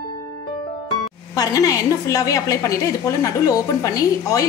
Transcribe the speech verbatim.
பாருங்க, நான் எண்ணெய் ஃபுல்லாவே அப்ளை பண்ணிட்டு இது போல நடுவுல ஓபன் பண்ணி ஆயில்